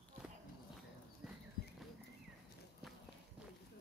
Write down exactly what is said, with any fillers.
(no speech)